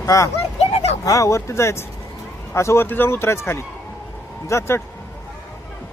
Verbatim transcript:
हा हा वरती जायचं, असं वरती जाऊन उतरायचं खाली. जा चढ.